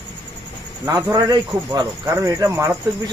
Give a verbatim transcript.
না ধরাটাই খুব ভালো, কারণ এটা মারাত্মক বিষয়।